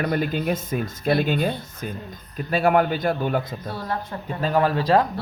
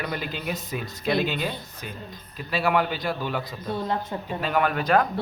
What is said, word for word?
में लिखेंगे सेल्स, क्या लिखेंगे सेल। कितने का माल बेचा, दो लाख सत्तर। दो लाख सत्तर। कितने का माल बेचा,